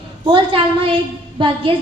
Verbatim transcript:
બોલચાલમાં એક ભાગ્યે